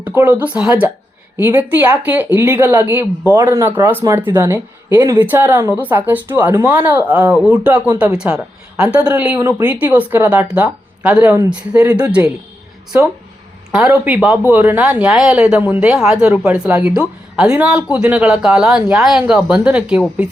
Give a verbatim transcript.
ಇಟ್ಕೊಳ್ಳೋದು ಸಹಜ. ಈ ವ್ಯಕ್ತಿ ಯಾಕೆ ಇಲ್ಲಿಗಲ್ ಆಗಿ ಬಾರ್ಡರ್ನ ಕ್ರಾಸ್ ಮಾಡ್ತಿದ್ದಾನೆ, ಏನು ವಿಚಾರ ಅನ್ನೋದು ಸಾಕಷ್ಟು ಅನುಮಾನ ಹುಟ್ಟು ಹಾಕುವಂಥ ವಿಚಾರ. ಅಂಥದ್ರಲ್ಲಿ ಇವನು ಪ್ರೀತಿಗೋಸ್ಕರ ದಾಟ್ದ, ಆದರೆ ಅವನು ಸೇರಿದ್ದು ಜೈಲಿಗೆ. ಸೊ ಆರೋಪಿ ಬಾಬು ಅವರನ್ನು ನ್ಯಾಯಾಲಯದ ಮುಂದೆ ಹಾಜರುಪಡಿಸಲಾಗಿದ್ದು ಹದಿನಾಲ್ಕು ದಿನಗಳ ಕಾಲ ನ್ಯಾಯಾಂಗ ಬಂಧನಕ್ಕೆ ಒಪ್ಪಿಸಿ